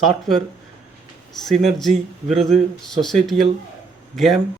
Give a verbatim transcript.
software synergy விருது, societal game